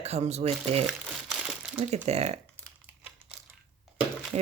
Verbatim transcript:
comes with it. Look at that.